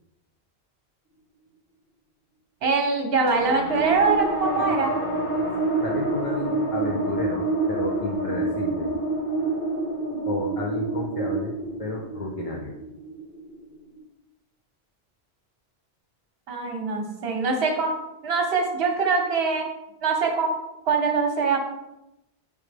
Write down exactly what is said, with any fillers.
El, ya va, el aventurero era cómo era. Calígula es aventurero, pero impredecible, o alguien confiable, pero rutinario. Ay, no sé, no sé con, no sé, yo creo que, no sé con cuál de los sea.